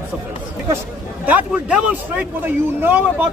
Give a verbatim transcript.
Because that will demonstrate whether you know about